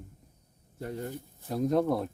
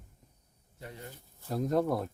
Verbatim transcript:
영상을